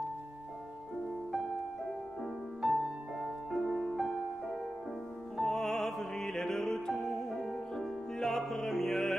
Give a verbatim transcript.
Avril est de retour, la première